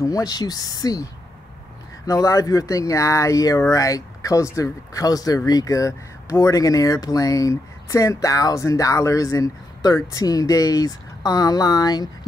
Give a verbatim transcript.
And once you see, I know a lot of you are thinking, ah, yeah, right, Costa, Costa Rica, boarding an airplane, ten thousand dollars in thirteen days online.